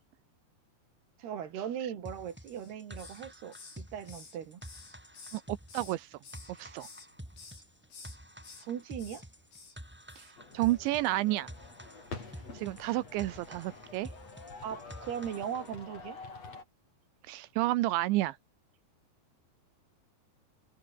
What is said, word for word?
잠깐만, 연예인 뭐라고 했지? 연예인이라고 할 수 있다 했나 없다 했나? 어, 없다고 했어. 없어. 정치인이야? 정치인 아니야. 지금 다섯 개 했어, 다섯 개. 아, 그러면 영화 감독이야? 영화 감독 아니야.